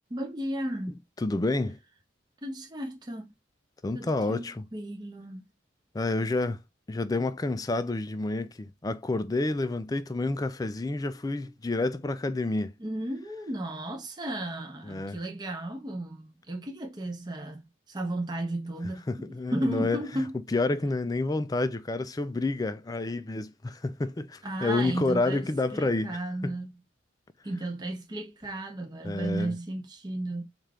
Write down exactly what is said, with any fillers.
Bom dia, Tudo bem? tudo certo? Então tá Tudo ótimo. tranquilo. Ah, eu já já dei uma cansada hoje de manhã aqui. Acordei, levantei, tomei um cafezinho e já fui direto pra academia. Hum, nossa, que É, legal. Eu queria ter essa, essa vontade toda. não é, o pior é que não é nem vontade, o cara se obriga a ir mesmo. É o Ah, único então tá horário que dá pra ir. explicado. Então tá explicado, agora faz mais É, sentido.